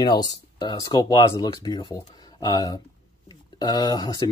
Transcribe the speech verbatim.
You know, uh, scope-wise, it looks beautiful. Uh, uh, let's see.